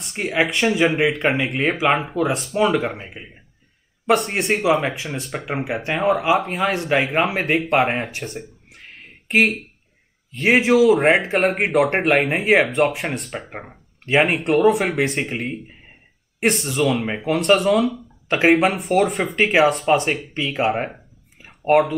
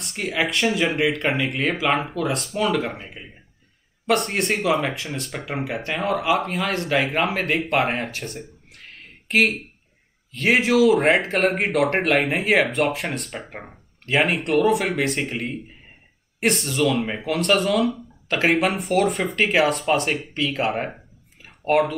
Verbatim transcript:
की action generate करने के लिए, प्लांट को रेस्पॉन्ड करने के लिए। बस इसी को हम एक्शन स्पेक्ट्रम कहते हैं। और आप यहां इस डायग्राम में देख पा रहे हैं अच्छे से कि ये जो रेड कलर की डॉटेड लाइन है ये एब्जॉर्प्शन स्पेक्ट्रम है, यानी क्लोरोफिल बेसिकली इस जोन में, कौन सा जोन, तकरीबन चार सौ पचास के आसपास एक पीक आ रहा है और